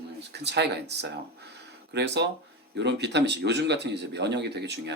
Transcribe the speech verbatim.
큰 차이가 있어요. 그래서 이런 비타민C, 요즘 같은 게 이제 면역이 되게 중요하죠.